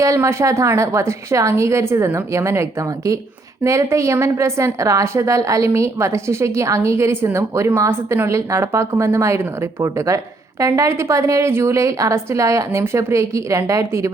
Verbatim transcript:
അൽ മഷാദാണ് വധശിക്ഷ അംഗീകരിച്ചതെന്നും യമൻ വ്യക്തമാക്കി. നേരത്തെ യമൻ പ്രസിഡന്റ് റാഷിദ് അൽ അലിമി വധശിക്ഷയ്ക്ക് അംഗീകരിച്ചെന്നും ഒരു മാസത്തിനുള്ളിൽ നടപ്പാക്കുമെന്നുമായിരുന്നു റിപ്പോർട്ടുകൾ. രണ്ടായിരത്തി പതിനേഴ് ജൂലൈയിൽ അറസ്റ്റിലായ നിംഷപ്രിയയ്ക്ക് രണ്ടായിരത്തി ഇരുപത്